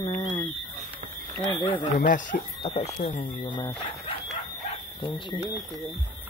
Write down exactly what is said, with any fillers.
Man. Yeah, your mask, I thought she had your mask. Didn't she?